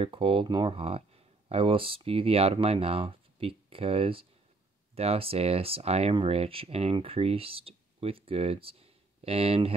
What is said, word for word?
cold nor hot. I will spew thee out of my mouth, because thou sayest, I am rich, and increased with goods, and